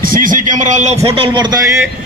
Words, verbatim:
CC కెమెరాల్లో ఫోటోలు పడతాయి.